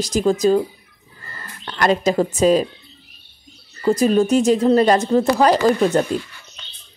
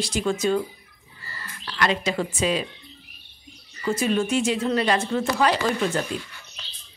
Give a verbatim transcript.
মিষ্টি কচু, আরেকটা হচ্ছে কচুর লতি যে ধরনের গাছগুলোতে হয় ওই প্রজাতির।